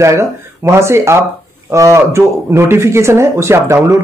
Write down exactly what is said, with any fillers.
जाएगा, वहां से आप जो नोटिफिकेशन है उसे आप डाउनलोड